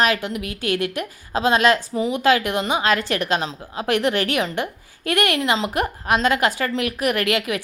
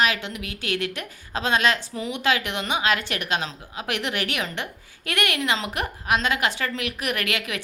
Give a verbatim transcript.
ആയിട്ടൊന്ന് ബീറ്റ് ചെയ്തിട്ട് അപ്പോൾ നല്ല സ്മൂത്തായിട്ട് ഇതൊന്ന് അരച്ചെടുക്കാം നമുക്ക്. അപ്പോൾ ഇത് റെഡിയുണ്ട്. ഇതിന് ഇനി നമുക്ക് അന്നേരം കസ്റ്റർഡ് മിൽക്ക് റെഡിയാക്കി വെച്ച്